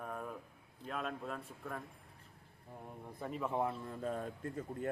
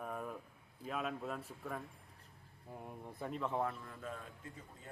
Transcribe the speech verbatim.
வியாழன், புதன், சுக்கிரன், சனி பகவான் அந்த தீர்க்கக்கூடிய